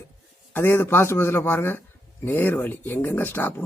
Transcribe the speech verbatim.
அதே இது பாஸ்ட் பஸ்ஸில் பாருங்கள் நேர் வழி, எங்கெங்கே ஸ்டாப்